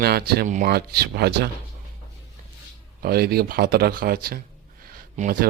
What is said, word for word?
আছে মাছ ভাজা আর এদিকে ভাত রাখা আছে। মাছের